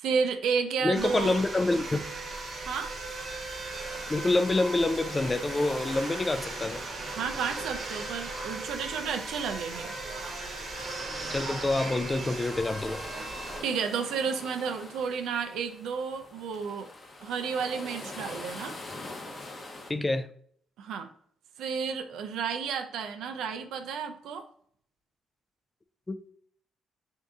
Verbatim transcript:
फिर एक यार मेरे को वो। पर लंबे लंबे हाँ। मेरे को लंबे लंबे लंबे पसंद है, तो वो लंबे नहीं काट सकता मैं। हाँ काट सकते हो पर छोटे छोटे अच्छे लगेंगे। चल तो, तो आप बोलते हो छोटे छोटे काट दूंगा। ठीक है, तो फिर उसमें थो, थोड़ी ना एक दो वो हरी वाली मिर्च डाल देना। ठीक है। हाँ। फिर राई आता है ना, राई पता है आपको?